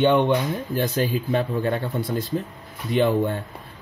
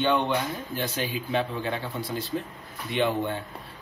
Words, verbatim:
दिया हुआ है, जैसे हिट मैप वगैरह का फंक्शन इसमें दिया हुआ है।